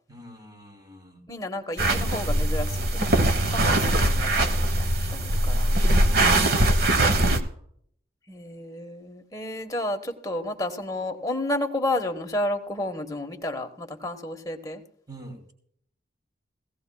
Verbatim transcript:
うーん。みんななんか雪の方が珍しいって寒いから。へええー、じゃあちょっとまたその女の子バージョンのシャーロック・ホームズも見たらまた感想教えて。うん。